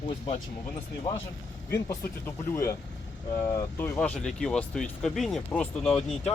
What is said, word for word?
Ось бачимо виносний важіль. Він по суті дублює е, той важіль, який у вас стоїть в кабіні, просто на одній тязі.